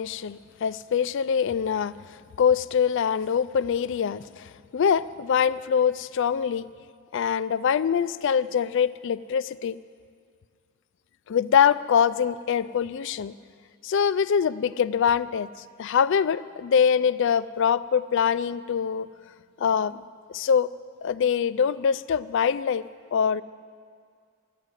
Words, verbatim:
especially in uh, coastal and open areas where wind flows strongly and windmills can generate electricity without causing air pollution, so which is a big advantage. However, they need a proper planning to uh, so uh, they don't disturb wildlife or